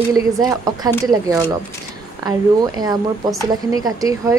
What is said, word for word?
লাগি যায় অখান্তি লাগে অলপ আৰু মোৰ পচলাখিনি কাটি হৈ